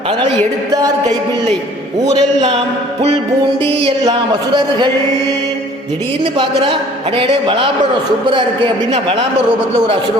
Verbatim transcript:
அதனால எடுத்தார் கைப்பிள்ளை ஊரெல்லாம் புல் பூண்டி எல்லாம் அசுரர்கள். திடீர்னு பார்க்குறா, அடையடே வளாம்பரம் சூப்பராக இருக்கே அப்படின்னா வளாம்பர ரூபத்தில் ஒரு அசுரம்